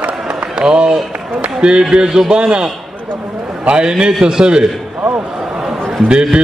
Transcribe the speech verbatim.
او دی بے زبانه آئینه ته سوی دی